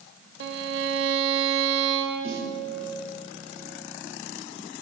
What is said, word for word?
(no speech)